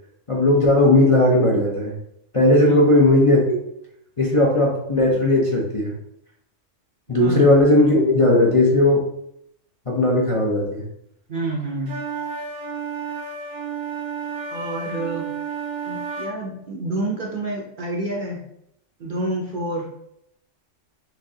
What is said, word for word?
अब लोग ज़्यादा उम्मीद लगा के बैठ जाते हैं। पहले से उनको कोई उम्मीद नहीं रहती, इसलिए अपना नेचुरली अच्छी लगती है। दूसरे वाले से उनकी उम्मीद ज़्यादा रहती है, इसलिए वो अपना भी खराब हो जाती है। हुँ, हुँ। और क्या धूम का तुम्हें आइडिया है? धूम फ़ोर?